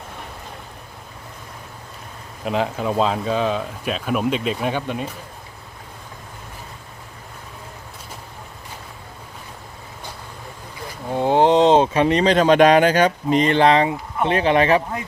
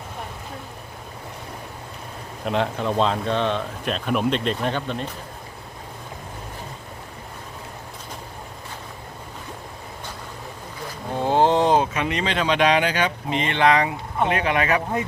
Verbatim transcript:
คณะคาราวานก็แจกขนมเด็กๆนะครับตอนนี้โอ้คันนี้ไม่ธรรมดานะครับมีรางเรียกอะไรครับให้